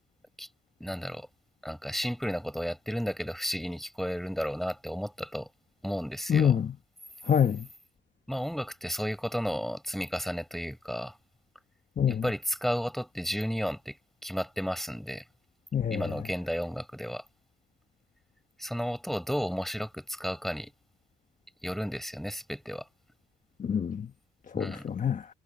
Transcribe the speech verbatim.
なんだろう、なんかシンプルなことをやってるんだけど不思議に聞こえるんだろうなって思ったと思うんですよ。うん、はい。まあ音楽ってそういうことの積み重ねというか、うん、やっぱり使う音ってじゅうにおんって決まってますんで、えー、今の現代音楽ではその音をどう面白く使うかによるんですよね、全ては。うん、そうですよね。うん